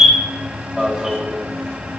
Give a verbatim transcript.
Uh, so